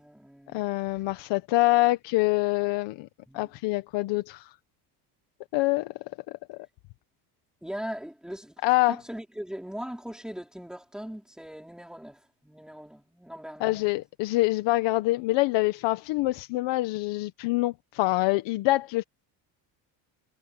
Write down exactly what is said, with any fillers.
Euh, Mars Attack. euh, Après, il y a quoi d'autre? Euh, Il y a le- je crois que Ah, celui que j'ai moins accroché de Tim Burton, c'est numéro neuf. Numéro neuf. Number ah nine. j'ai j'ai j'ai pas regardé. Mais là, il avait fait un film au cinéma, j'ai j'ai plus le nom. Enfin, euh, il date le